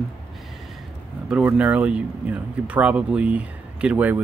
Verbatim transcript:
Uh, but ordinarily, you, you know, you could probably get away with